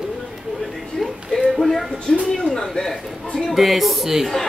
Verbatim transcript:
泥酔。